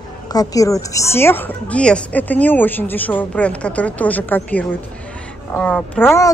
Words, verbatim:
Копирует всех. Guess. Это не очень дешевый бренд, который тоже копирует. Prada,